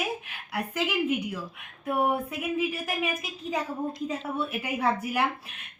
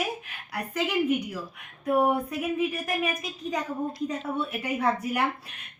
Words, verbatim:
আর second video. তো second ভিডিওতে আমি আজকে কি দেখাবো কি দেখাবো এটাই ভাবছিলাম।